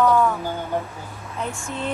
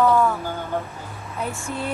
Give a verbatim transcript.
Oh, I see.